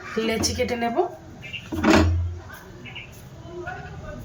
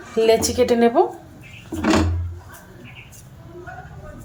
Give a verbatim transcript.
লেচি কেটে নেব।